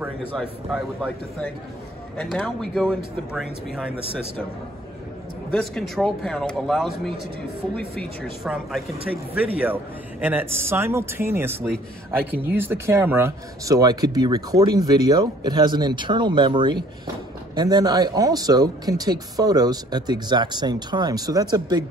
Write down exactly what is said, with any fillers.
as I, I would like to think. And now we go into the brains behind the system. This control panel allows me to do fully features from, I can take video, and at simultaneously, I can use the camera, so I could be recording video. It has an internal memory, and then I also can take photos at the exact same time. So that's a big